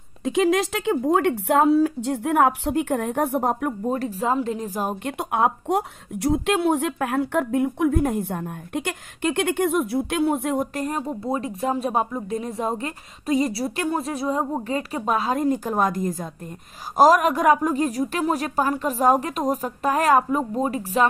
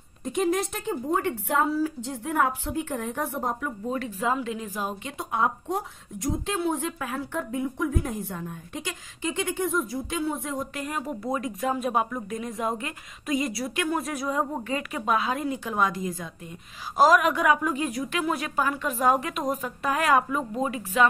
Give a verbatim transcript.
देखिए नेक्स्ट है कि बोर्ड एग्जाम जिस दिन आप सभी का रहेगा, जब आप लोग बोर्ड एग्जाम देने जाओगे तो आपको जूते मोजे पहनकर बिल्कुल भी नहीं जाना है, ठीक है। क्योंकि देखिए जो जूते मोजे होते हैं वो बोर्ड एग्जाम जब आप लोग देने जाओगे तो ये जूते मोजे जो है वो गेट के बाहर ही निकलवा दिए जाते हैं। और अगर आप लोग ये जूते मोजे पहनकर जाओगे तो हो सकता है आप लोग बोर्ड एग्जाम